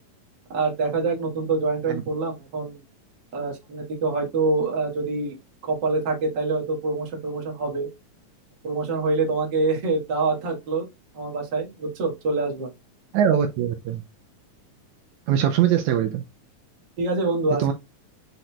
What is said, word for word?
আর দেখা যাক, নতুন তো জয়েন টয়েন হুম। করলাম। এখন আ সামনের দিকে হয়তো আ যদি কপালে থাকে তাইলে হয়তো প্রমোশন-টমোশন হবে। প্রমোশন হইলে তোমাকে দাওয়াত থাকলো আমার বাসায়। বুঝছো? চলে আসবা। হ্যাঁ, অবশ্যই অবশ্যই। আমি সবসময় চেষ্টা করি তো। ঠিক আছে বন্ধু, যে তোমার। আসি।